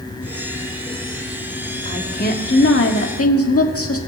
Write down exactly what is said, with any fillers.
I can't deny that things look suspicious.